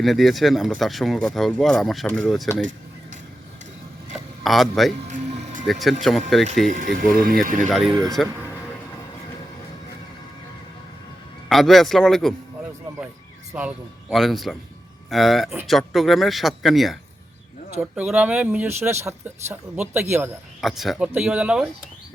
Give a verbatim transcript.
কিনে দিয়েছেন, আমরা তার সঙ্গে কথা বলবো। আর আমার সামনে রয়েছেন এই আহাদ ভাই, দেখছেন চমৎকার একটি গরু নিয়ে তিনি দাঁড়িয়ে রয়েছেন। আহাদ ভাই আসসালামু আলাইকুম। ওয়ালাইকুম আসসালাম। চট্টগ্রামের সাতকানিয়া, চট্টগ্রামে মিজেশ্বরের সাত বত্তাকিয়া বাজার। আচ্ছা, বত্তাকিয়া বাজার না ভাই?